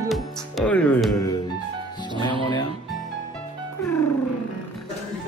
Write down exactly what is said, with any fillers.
어이, 어이, 어이.